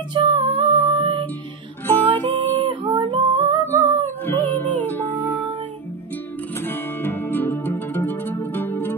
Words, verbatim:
যায় পরে হলো মন বিনিময়।